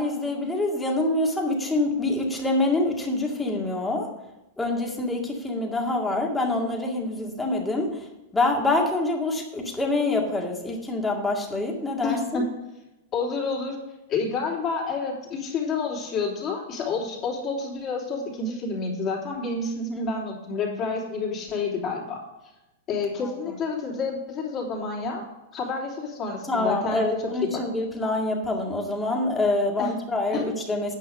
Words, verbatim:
izleyebiliriz. Yanılmıyorsam üçün, bir üçlemenin üçüncü filmi o. Öncesinde iki filmi daha var. Ben onları henüz izlemedim. Ben, belki önce buluşup üçlemeyi yaparız. İlkinden başlayıp. Ne dersin? Olur olur. E, galiba evet üç filmden oluşuyordu. İşte Oslo otuz bir Ağustos ikinci filmiydi zaten. Birincisinin ismini ben unuttum. Reprise gibi bir şeydi galiba. E, kesinlikle evet izleyebiliriz o zaman ya. Haberleşiriz sonrasında. Tamam, evet. Bunun için bir plan yapalım. O zaman e, Von Trier üçlemesi